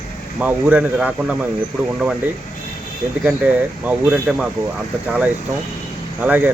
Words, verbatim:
మా ఊరు అనేది రాకుండా మేము ఎప్పుడు ఉండమండి. ఎందుకంటే మా ఊరంటే మాకు అంత చాలా ఇష్టం. అలాగే